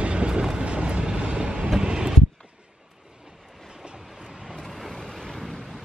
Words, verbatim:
(no speech)